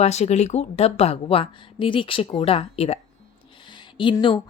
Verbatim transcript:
ಭಾಷೆಗಳಿಗೂ dub ಆಗುವ ನಿರೀಕ್ಷೆ ಕೂಡ ಇದೆ. ಇನ್ನು